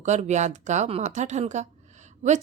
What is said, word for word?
कर व्याध का माथा ठनका। वह